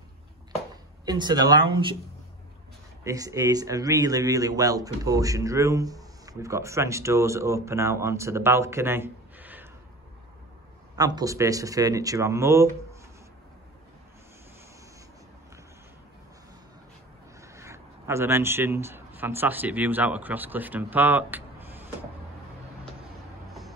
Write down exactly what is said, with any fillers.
Into the lounge. This is a really, really well proportioned room. We've got French doors that open out onto the balcony. Ample space for furniture and more. As I mentioned, fantastic views out across Clifton Park.